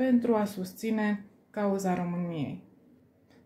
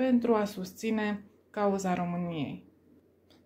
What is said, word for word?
pentru a susține cauza României.